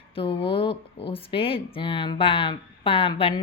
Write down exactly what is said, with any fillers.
तो वो उस पर बन